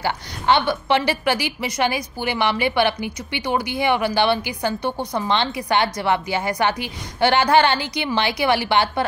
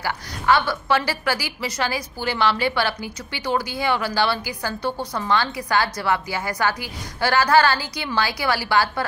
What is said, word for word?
अब पंडित प्रदीप मिश्रा ने इस पूरे मामले पर अपनी चुप्पी तोड़ दी है और वृंदावन के संतों को सम्मान के साथ जवाब दिया है। साथ ही राधा रानी की मायके वाली बात पर